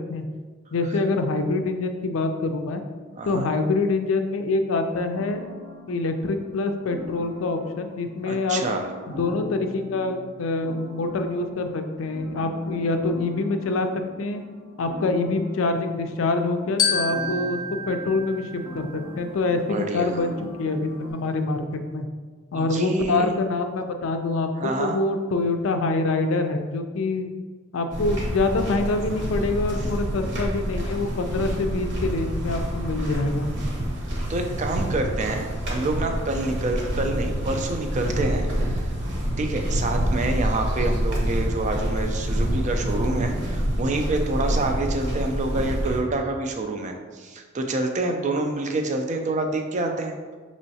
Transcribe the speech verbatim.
सकते हैं। जैसे अगर हाइब्रिड इंजन की बात करूं मैं, तो हाँ। हाइब्रिड इंजन में एक आता है इलेक्ट्रिक प्लस पेट्रोल का ऑप्शन, जिसमें आप अच्छा। दोनों तरीके का मोटर यूज कर सकते हैं। आप या तो ईवी में चला सकते हैं, आपका ईवी चार्जिंग डिस्चार्ज हो गया तो आप उसको पेट्रोल में भी शिफ्ट कर सकते हैं। तो ऐसी भी कार बढ़िया। बन चुकी है अभी तक हमारे मार्केट में। और वो कार का जी। नाम मैं बता दूं आपको, हाँ तो वो हाँ। टोयोटा हाई राइडर है, जो कि आपको ज़्यादा महंगा भी नहीं पड़ेगा और थोड़ा सस्ता भी नहीं है। वो पंद्रह से बीस के रेंज में आपको मिल जाएगा। तो एक काम करते हैं, हम लोग ना कल निकल कल नहीं परसों निकलते हैं, ठीक है? साथ में यहाँ पे हम लोग के जो आजू में सुजुकी का शोरूम है, वहीं पे थोड़ा सा आगे चलते हैं, हम लोग का ये टोयोटा का भी शोरूम है। तो चलते हैं, दोनों मिलके चलते हैं, थोड़ा देख के आते हैं।